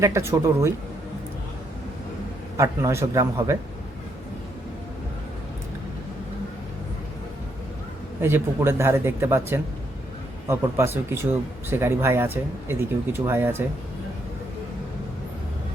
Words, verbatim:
একটা ছোট রুই আট নয়শো গ্রাম হবে। এই যে পুকুরের ধারে দেখতে পাচ্ছেন, অপর পাশেও কিছু শিকারি ভাই আছে, এদিকেও কিছু ভাই আছে।